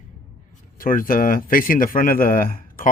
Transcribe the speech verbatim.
towards uh, facing the front of the car.